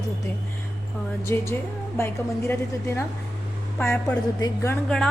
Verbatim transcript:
होते, जे जे बायका मंदिरात येत होते ना पाया पडत होते, गणगणा